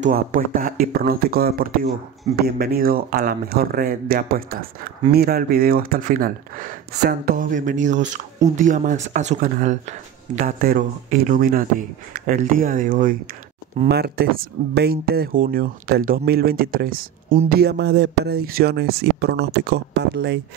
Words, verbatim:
Tu apuesta y pronóstico deportivo. Bienvenido a la mejor red de apuestas. Mira el video hasta el final. Sean todos bienvenidos un día más a su canal Datero Illuminati. El día de hoy, martes veinte de junio del dos mil veintitrés, un día más de predicciones y pronósticos parlay